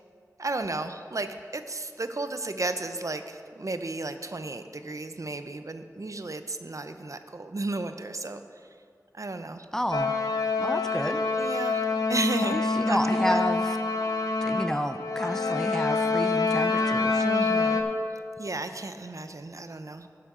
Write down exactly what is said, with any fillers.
I don't know. Like, it's the coldest it gets is like maybe like twenty-eight degrees, maybe, but usually it's not even that cold in the winter. So I don't know. Oh, well, that's good. At least you Yeah. Not don't too bad. have, you know, constantly have freezing temperatures. hmm Yeah, I can't imagine. I don't know.